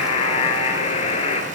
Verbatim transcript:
(no speech)